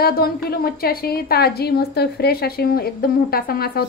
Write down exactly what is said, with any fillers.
दोन किलो मच्छी अशी ताजी मस्त फ्रेश अशी एकदम मोठा असा मासा होता.